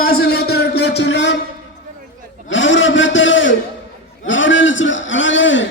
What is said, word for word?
కోరుచున్నాం. గౌరవ పెద్దలు గౌరవ అలాగే